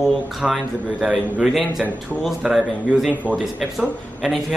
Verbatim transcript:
all kinds of the ingredients and tools that I've been using for this episode. And if you